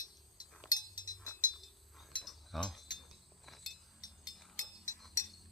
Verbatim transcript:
เอา